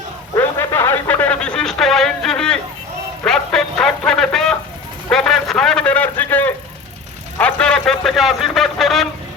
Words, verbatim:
কলকাতা হাইকোর্টের বিশিষ্ট আইনজীবী প্রাক্তন ছাত্র নেতা কমরেড সায়ন ব্যানার্জিকে আপনারা প্রত্যেকে আশীর্বাদ করুন।